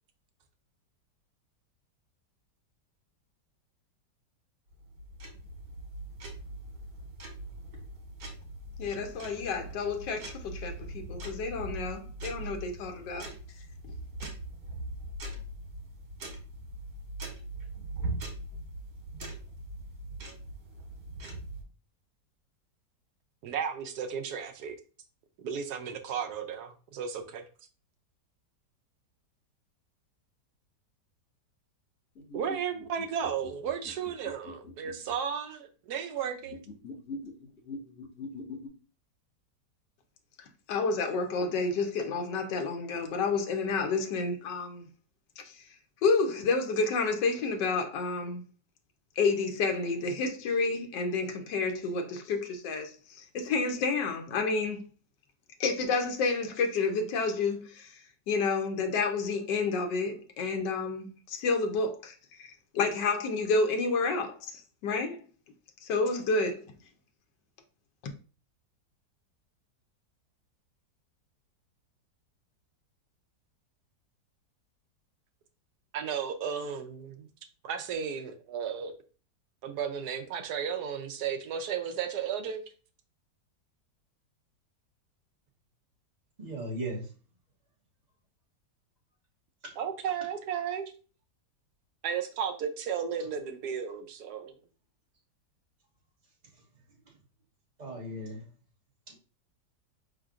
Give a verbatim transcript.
Yeah, that's why you got double check, triple check with people, because they don't know. They don't know what they talking about. Now we stuck in traffic. But at least I'm in the car though now, so it's okay. Where everybody go? Where True them? They saw they ain't working. I was at work all day, just getting off not that long ago, but I was in and out listening. Um, whew, that was a good conversation about um, A D seventy, the history, and then compared to what the scripture says. It's hands down. I mean, if it doesn't say it in the scripture, if it tells you, you know, that that was the end of it, and um, seal the book, like how can you go anywhere else, right? So it was good. I know. Um, I seen uh, a brother named Patriarch on the stage. Moshe, was that your elder? Yeah, yes. Okay, okay. And it's called the tail end of the build. So. Oh yeah.